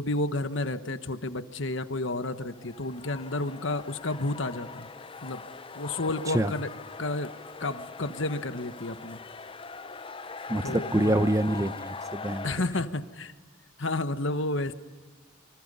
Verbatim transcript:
भी वो घर में रहते हैं, छोटे बच्चे या कोई औरत रहती है, तो उनके अंदर उनका उसका भूत आ जाता है, मतलब वो सोल को अच्छा कब्जे में कर लेती है अपने। मतलब गुड़िया उड़िया नहीं लेनी है इससे। हाँ मतलब वो वैसे